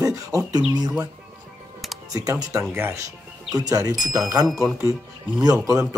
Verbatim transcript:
On te miroite. C'est quand tu t'engages que tu arrives, tu t'en rends compte que mieux encore même